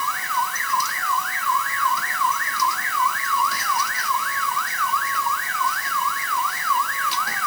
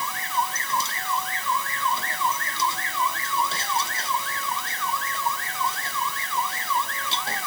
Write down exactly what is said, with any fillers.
(no speech)